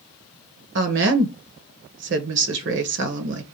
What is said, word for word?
"Amen," said Missus Ray solemnly.